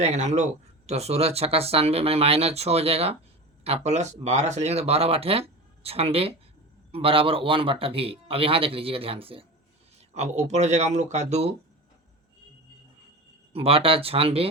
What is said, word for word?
लेंगे हम लोग तो सोलह छक्का सतानवे मैंने माइनस छः हो जाएगा। अब प्लस बारह से लेंगे तो बारह बाटे छियानवे बराबर वन बट्टा भी। अब यहाँ देख लीजिएगा ध्यान से, अब ऊपर हो जाएगा हम लोग का दो बाटा छियानवे